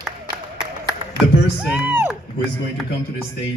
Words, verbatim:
The person who is going to come to the stage